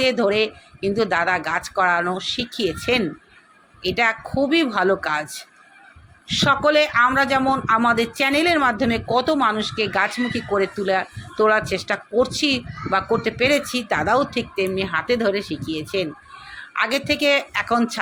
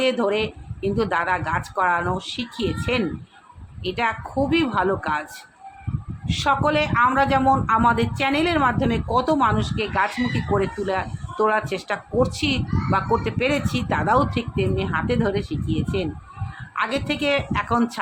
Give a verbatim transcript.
ধরে কিন্তু দাদা গাছ করানো শিখিয়েছেন। এটা খুবই ভালো কাজ। সকলে আমরা যেমন আমাদের চ্যানেলের মাধ্যমে কত মানুষকে গাছমুখী করে তোলা তোলার চেষ্টা করছি বা করতে পেরেছি, দাদাও ঠিক তেমনি হাতে ধরে শিখিয়েছেন। আগে থেকে এখন